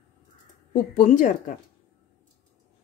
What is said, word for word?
ഉപ്പും ചേർക്കാം.